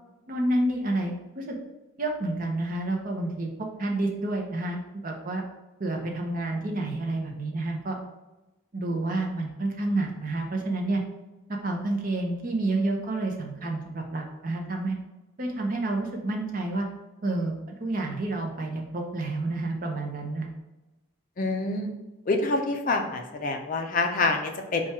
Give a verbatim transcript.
โน่นนั่นนี่อะไรรู้สึกเยอะเหมือนกันนะคะแล้วก็บางทีพกฮาร์ดดิสก์ด้วยนะคะแบบว่าเผื่อไปทำงานที่ไหนอะไรแบบนี้นะคะก็ดูว่ามันค่อนข้างหนักนะคะเพราะฉะนั้นเนี่ยกระเป๋ากางเกงที่มีเยอะๆก็เลยสำคัญสำหรับเรานะคะทำให้ช่วยทำให้เรารู้สึกมั่นใจว่าเอ่อทุกอย่างที่เราเอาไปเนี่ยครบแล้วนะคะประมาณนั้นน่ะ อืมอุ๊ยเท่าที่ฟังอะแสดงว่าท่าทางเนี่ยจะเป็น